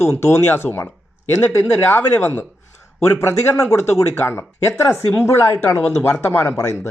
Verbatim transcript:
വസ്തുവും തോന്നിയാസവുമാണ്. എന്നിട്ട് ഇന്ന് രാവിലെ വന്ന് ഒരു പ്രതികരണം കൊടുത്തുകൂടി കാണണം. എത്ര സിമ്പിളായിട്ടാണ് വന്ന് വർത്തമാനം പറയുന്നത്.